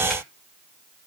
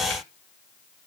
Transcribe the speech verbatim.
(no speech)